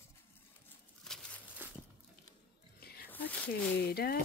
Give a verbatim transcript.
Okay, das